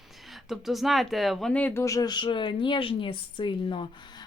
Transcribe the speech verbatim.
Тобто, знаєте, вони дуже ж ніжні сильно.